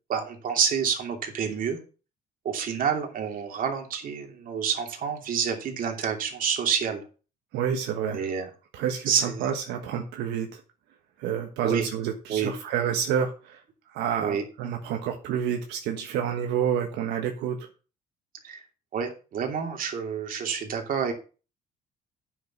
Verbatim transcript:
bah, on pensait s'en occuper mieux. Au final, on ralentit nos enfants vis-à-vis de l'interaction sociale Oui, c'est vrai. et heu, Après, ce qui est sympa, c'est c'est apprendre plus vite. Heu, par exemple, oui, si vous êtes plusieurs oui, frères et sœurs, ah, oui, on apprend encore plus vite parce qu'il y a différents niveaux et qu'on est à l'écoute. oui, vraiment, je je suis d'accord avec